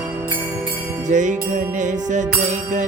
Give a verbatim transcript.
Jai Ganesh Jai Ganesh